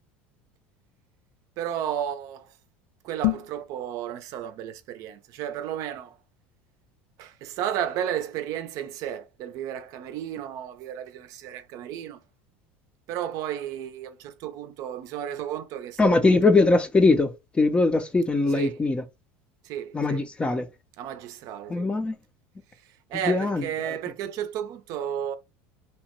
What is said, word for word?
Però quella purtroppo non è stata una bella esperienza, cioè perlomeno è stata bella l'esperienza in sé del vivere a Camerino, vivere la vita universitaria a Camerino, però poi a un certo punto mi sono reso conto che No, ma ti eri stavo... proprio trasferito, ti eri proprio trasferito e non l'hai Sì, finita, sì, la sì, sì, magistrale. la magistrale, Come sì. mai? Eh, Due anni. perché, perché a un certo punto